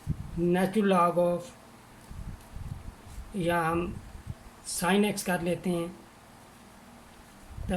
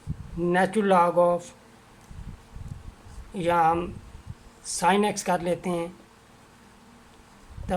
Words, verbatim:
natural log of, या हम sine x कर लेते हैं,